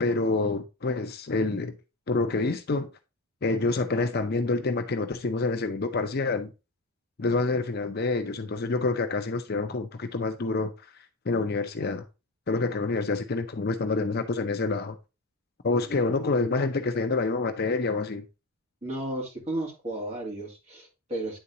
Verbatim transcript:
pero pues el, por lo que he visto, ellos apenas están viendo el tema que nosotros tuvimos en el segundo parcial, entonces va a ser el final de ellos, entonces yo creo que acá sí nos tiraron como un poquito más duro en la universidad, creo que acá en la universidad sí tienen como unos estándares más altos en ese lado, o es que uno con la misma gente que está viendo la misma materia o así. No, sí conozco a varios, pero es